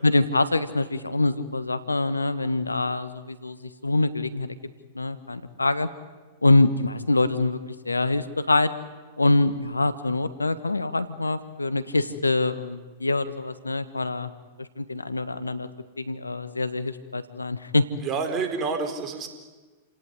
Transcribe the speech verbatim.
Mit dem Fahrzeug ist natürlich auch 'ne super Sache, ne, wenn da sowieso sich so 'ne Gelegenheit ergibt, ne, keine Frage. Und die meisten Leute sind wirklich sehr hilfsbereit und ja, zur Not, ne, kann ich auch einfach mal für 'ne Kiste oder für 'n Bier oder so was, ne, kann man da bestimmt den einen oder anderen dazu kriegen, äh, sehr, sehr hilfsbereit zu sein. Ja, ne, genau, das das ist